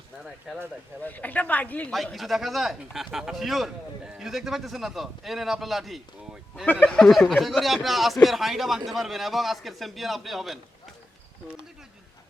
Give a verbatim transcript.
না না খেলাটা খেলাটা একটা বাইক লিখ ভাই কিছু দেখা যায় শিওর কিছু দেখতে পাচ্ছেন না তো এই নেন আপনার লাঠি এই নেন আশা করি আপনি আজকের হাইটা ভাঙতে পারবেন এবং আজকের চ্যাম্পিয়ন আপনি হবেন